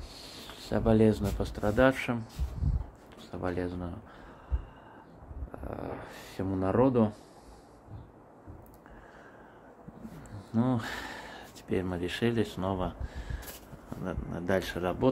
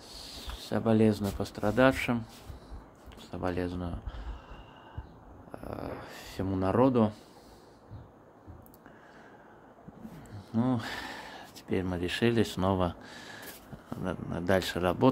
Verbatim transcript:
Соболезную пострадавшим, соболезную э, всему народу. Ну, теперь мы решили снова дальше работать.